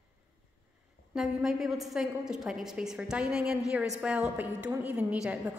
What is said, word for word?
Now you might be able to think, oh, there's plenty of space for dining in here as well, but you don't even need it because